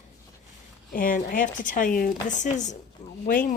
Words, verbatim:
And I have to tell you, this is way